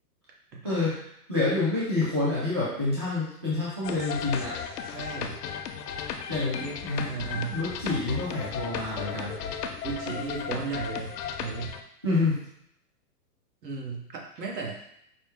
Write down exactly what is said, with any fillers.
เออ เหลืออยู่ไม่กี่คนอะที่แบบเป็นช่าง เป็นช่างซ่อมเรือจริง ๆ อะ ใช่ อย่าง รุด จิ นี่ก็แฝงตัวมาเหมือนกัน รุด จิ นี่โป๊ะใหญ่เลย อันนี้ อือฮึ อืม อะ แม้แต่